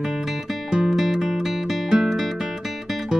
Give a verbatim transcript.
(no speech)